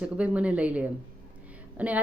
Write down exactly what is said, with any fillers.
કે ભાઈ મને લઈ લે એમ. અને